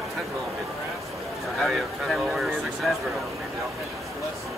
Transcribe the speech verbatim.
ten millimeter. So now you have ten millimeter, six inch drill. Yep.